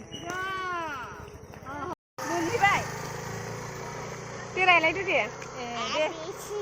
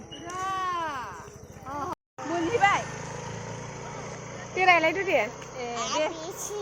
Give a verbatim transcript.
मुनिबाय बेरायलायदो दे